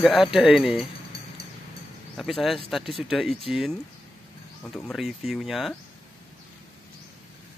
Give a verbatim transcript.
nggak ada ini. Tapi saya tadi sudah izin untuk mereviewnya.